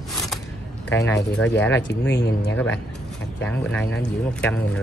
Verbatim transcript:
Cây này thì có giá là chín mươi nghìn nha các bạn. Hạt trắng bữa nay nó giữ một trăm nghìn.